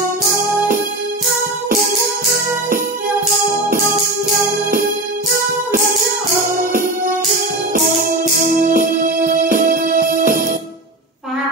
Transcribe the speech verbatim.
(no speech)